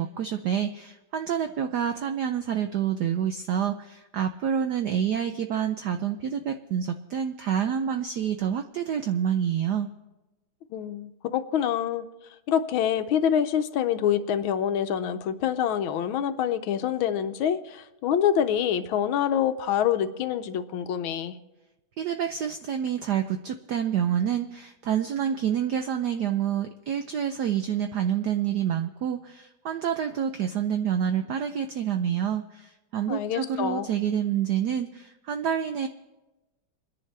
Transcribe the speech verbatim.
워크숍에 환자 대표가 참여하는 사례도 늘고 있어 앞으로는 에이아이 기반 자동 피드백 분석 등 다양한 방식이 더 확대될 전망이에요. 음, 그렇구나. 이렇게 피드백 시스템이 도입된 병원에서는 불편 상황이 얼마나 빨리 개선되는지, 또 환자들이 변화로 바로 느끼는지도 궁금해. 피드백 시스템이 잘 구축된 병원은 단순한 기능 개선의 경우 일 주에서 이 주 내 반영된 일이 많고 환자들도 개선된 변화를 빠르게 체감해요. 반복적으로 알겠어. 제기된 문제는 한 달 이내